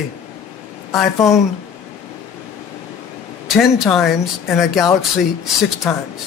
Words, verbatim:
iPhone ten times and a Galaxy six times.